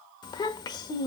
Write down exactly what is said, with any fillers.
Puppy.